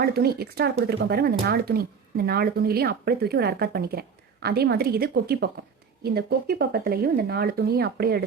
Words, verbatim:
நாலு துணி எக்ஸ்ட்ரா கொடுத்துருக்கோம் பாருங்க, அந்த நாலு துணி இந்த நாலு துணிலையும் அப்படியே தூக்கி ஒரு அர்க்காத் பண்ணிக்கிறேன். அதே மாதிரி இது கொக்கி பக்கம், இந்த கொக்கி பக்கத்துலையும் இந்த நாலு துணியை அப்படியே எடுத்து